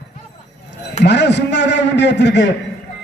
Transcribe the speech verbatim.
மரம் சும்மாதான் ஊண்டி வச்சிருக்கு.